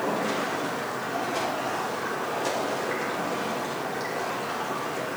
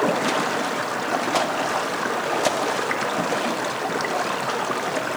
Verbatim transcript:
(no speech)